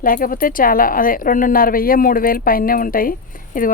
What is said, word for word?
లేకపోతే చాలా అదే రెండున్నర వెయ్యి మూడు వేలు పైనే ఉంటాయి. ఇది